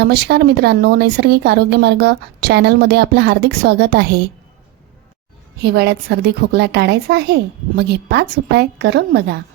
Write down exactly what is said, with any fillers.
नमस्कार मित्रांनो, नैसर्गिक आरोग्य मार्ग चॅनलमध्ये आपलं हार्दिक स्वागत आहे। हिवाळ्यात सर्दी खोकला टाळायचा आहे, मग हे पाच उपाय करून बघा।